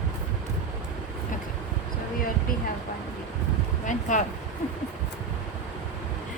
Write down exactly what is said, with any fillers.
Okay, so we already have one one card.